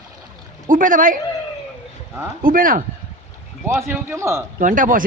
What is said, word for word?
उभे था भाई, उभे ना बॉस येऊ के मग घंटा बॉस